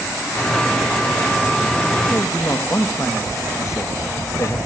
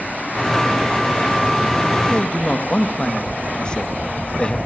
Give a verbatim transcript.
Oh, do not want finance. Okay, go ahead.